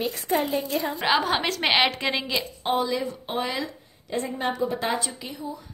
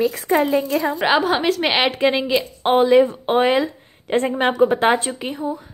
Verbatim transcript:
Mix कर लेंगे हम। अब हम इसमें ऐड करेंगे ऑलिव ऑयल, जैसा कि मैं आपको बता चुकी हूँ।